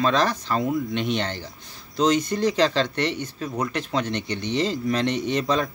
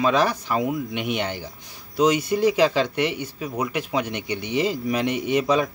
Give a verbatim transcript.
हमारा साउंड नहीं आएगा। तो इसीलिए क्या करते हैं, इस पे वोल्टेज पहुंचने के लिए मैंने ये वाला